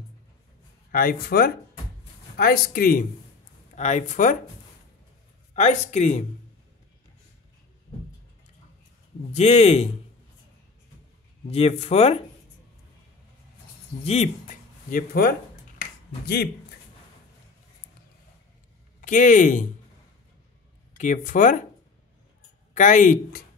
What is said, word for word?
I for ice cream. I for ice cream. J. J for jeep. J for jeep. K. K for kite.